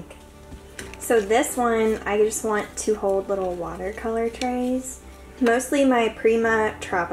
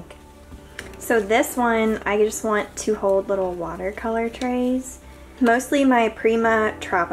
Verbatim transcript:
So this one, I just want to hold little watercolor trays. Mostly my Prima Tropical